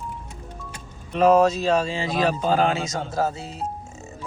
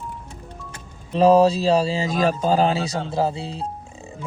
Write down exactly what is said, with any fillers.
ਲਓ ਜੀ ਆ ਗਏ ਆ ਜੀ ਆਪਾਂ ਰਾਣੀ ਸੁੰਦਰਾ ਦੀ